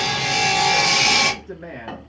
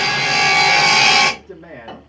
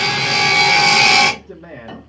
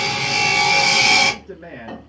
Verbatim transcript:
demand